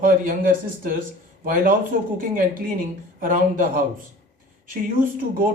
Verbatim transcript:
her younger sisters while also cooking and cleaning around the house. She used to go